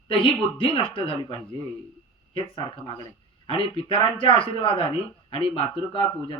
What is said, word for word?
तर ही बुद्धी नष्ट झाली पाहिजे, हेच सारखं मागणं आहे. आणि पितरांच्या आशीर्वादाने आणि मातृका पूजन